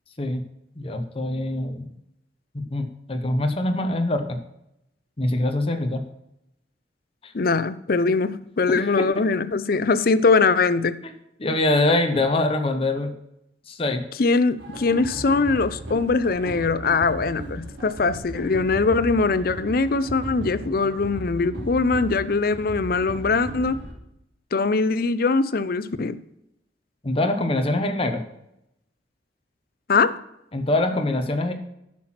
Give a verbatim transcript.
Sí, ya estoy. Ujú. El que más me suena es, más, es Lorca. Ni siquiera sé si escritor. Nada, perdimos, perdimos los dos en Jaci- Jacinto Benavente. Ya mira, de veinte vamos a responder seis. ¿Quién, quiénes son los hombres de negro? Ah, bueno, pero esto está fácil. Lionel Barrymore en Jack Nicholson, Jeff Goldblum en Bill Pullman, Jack Lemmon en Marlon Brando, Tommy Lee Jones en Will Smith. En todas las combinaciones hay negro. ¿Ah? En todas las combinaciones hay.